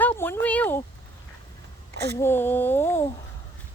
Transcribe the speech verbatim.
หมุนวิวโอ้โห